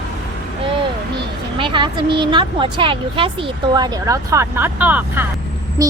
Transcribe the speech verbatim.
เออนี่เห็นไหมคะจะมีน็อตหัวแฉกอยู่แค่สี่ตัวเดี๋ยวเราถอดน็อตออกค่ะนี่